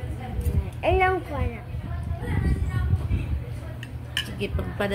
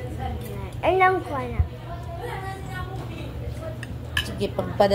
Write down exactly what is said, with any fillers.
Alam ko na. Sige, pagpada